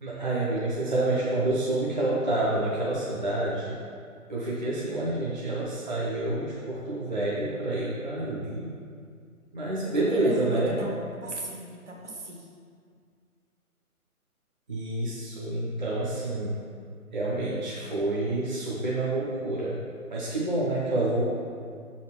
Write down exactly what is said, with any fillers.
Ai, amiga, sinceramente, quando eu soube que ela estava naquela cidade, eu fiquei assim: "Uai, gente, ela saiu de Porto Velho pra ir pra ali?". Mas Amiga, beleza, como é que né. dá pra ser dá pra ser? Isso, então assim, realmente foi super na loucura. Mas que bom, né, que ela voltou.